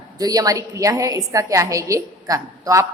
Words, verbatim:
जो ये हमारी क्रिया है इसका क्या है ये कर्म। तो आप